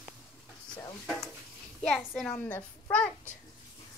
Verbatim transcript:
So, yes, and on the front